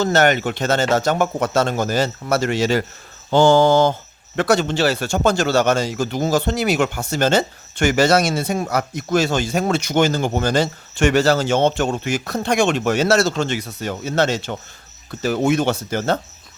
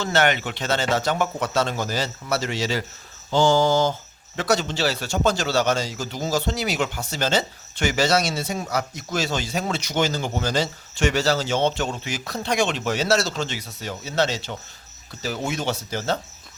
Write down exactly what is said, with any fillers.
날 이걸 계단에다 짱 받고 갔다는 거는 한마디로 얘를 어... 몇 가지 문제가 있어요. 첫 번째로다가는 이거 누군가 손님이 이걸 봤으면은 저희 매장에 있는 생 앞 입구에서 이 생물이 죽어 있는 거 보면은 저희 매장은 영업적으로 되게 큰 타격을 입어요. 옛날에도 그런 적 있었어요. 옛날에 저 그때 오이도 갔을 때였나?